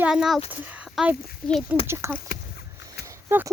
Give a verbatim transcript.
Yani altı ay yedinci kat. Bakın